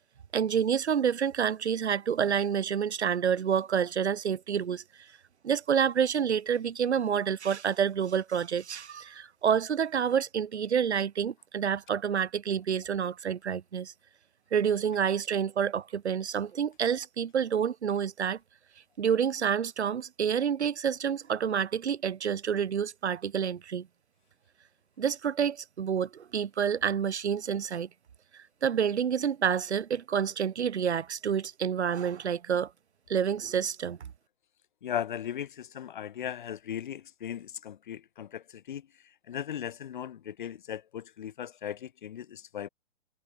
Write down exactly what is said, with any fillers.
Engineers from different countries had to align measurement standards, work cultures, and safety rules. This collaboration later became a model for other global projects. Also, the tower's interior lighting adapts automatically based on outside brightness, reducing eye strain for occupants. Something else people don't know is that during sandstorms, air intake systems automatically adjust to reduce particle entry. This protects both people and machines inside. The building isn't passive, it constantly reacts to its environment like a living system. Yeah, the living system idea has really explained its complete complexity. Another lesson known detail is that Burj Khalifa slightly changes its vibe.